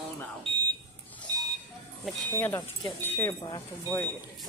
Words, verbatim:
now. Makes me want to get too, but I have to wait.